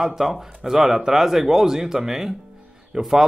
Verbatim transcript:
e tal. Mas olha, atrás é igualzinho também. Eu falo